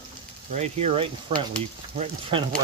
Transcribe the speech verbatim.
right here, right in front, we right in front of where